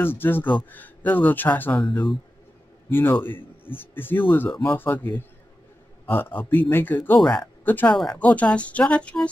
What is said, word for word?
Just, just go, just go try something new. You know, if, if you was a motherfucker, a, a beat maker, go rap. Go try rap. Go try, try, try.